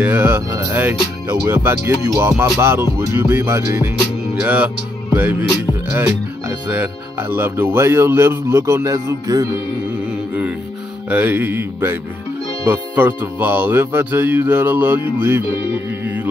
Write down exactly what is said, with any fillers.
Yeah, hey, yo, if I give you all my bottles, would you be my genie? Yeah, baby, hey, I said, I love the way your lips look on that zucchini. Hey, baby, but first of all, if I tell you that I love you, leave me.